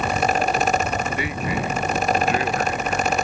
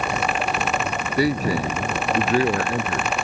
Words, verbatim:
Day came, the jailer entered.